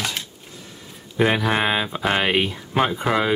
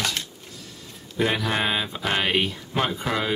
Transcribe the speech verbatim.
We then have a micro